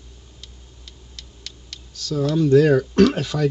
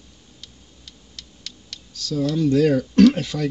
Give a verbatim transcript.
So I'm there. If I